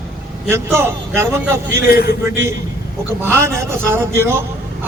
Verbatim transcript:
ఎంతో గర్వంగా ఫీల్ అయ్యేటటువంటి ఒక మహానేత సారథ్యంలో